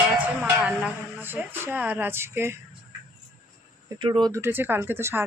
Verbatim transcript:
আছে, মা রান্না বান্না করছে। আর আজকে একটু রোদ উঠেছে, কালকে তো সারা